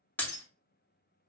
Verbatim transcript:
(no speech)